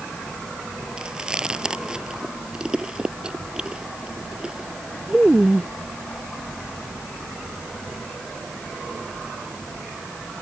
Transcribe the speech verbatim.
Hmm.